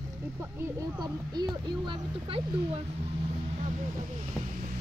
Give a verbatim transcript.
E, e, e, e, e o Everton faz duas. Tá bom, tá bom.